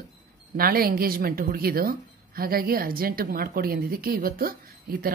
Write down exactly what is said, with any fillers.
ನಾಳೆ ಎಂಗೇಜ್ಮೆಂಟ್ ಹುಡುಗಿದು, ಹಾಗಾಗಿ ಅರ್ಜೆಂಟ್ ಮಾಡ್ಕೊಡಿ ಅಂದಿದ್ದಕ್ಕೆ ಇವತ್ತು ಈ ತರ